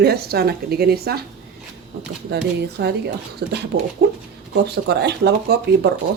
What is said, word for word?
heestaana ka dhiganaysaa. Marka daaliga qaaliga ah saddex xabo oo kun koob sokor ah laba koob iyo bar oo